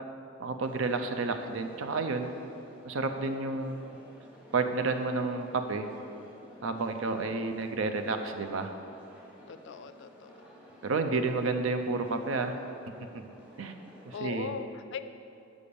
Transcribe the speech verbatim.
makapag-relax-relax din. Tsaka ayun, masarap din yung partneran mo ng kape habang ikaw ay nagre-relax, di ba? Totoo, totoo. Pero hindi rin maganda yung puro kape, ah. Kasi Oo. Ay